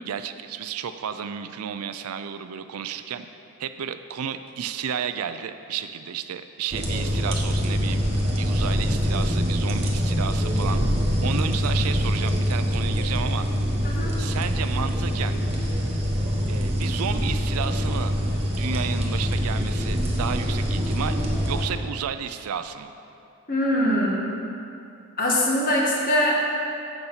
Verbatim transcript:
gerçekleşmesi çok fazla mümkün olmayan senaryoları böyle konuşurken hep böyle konu istilaya geldi bir şekilde. İşte şey bir istilası olsun, ne bileyim bir uzaylı istilası, bir zombi istilası falan. Ondan önce sana şey soracağım, bir tane konuya gireceğim ama sence mantıken bir zombi istilası mı dünyanın başına gelmesi daha yüksek ihtimal, yoksa bir uzaylı istilası mı? Hmm. Aslında ikisi de